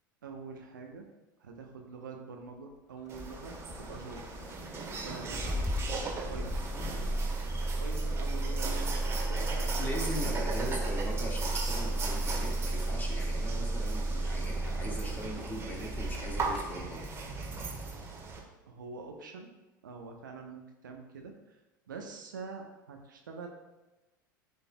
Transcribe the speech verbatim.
أول حاجة هتاخد لغات برمجة. أول لغة هتبقى جافا. لازم الأدوات البرمجة عشان تشتغل بكود بيانات ما ينفعش. يعني أنا مثلا عايز أشتغل بكود بيانات ومش عايز أدرس برمجة. هو أوبشن، هو فعلا ممكن تعمل كده، بس هتشتغل